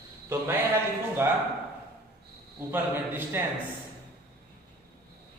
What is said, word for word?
तो मैं यहां लिखूंगा ऊपर में डिस्टेंस